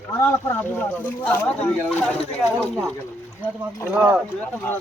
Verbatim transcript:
আর আলাপ করা হবে